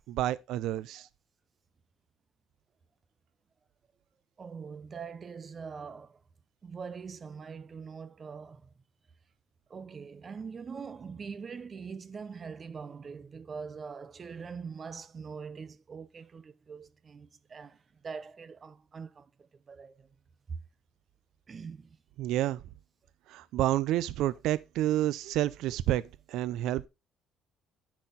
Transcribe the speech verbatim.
by others. Oh, that is uh, worrisome. I do not. Uh, okay, and you know, we will teach them healthy boundaries because uh, children must know it is okay to refuse things and that feel um, uncomfortable. I think. Yeah, boundaries protect uh, self respect and help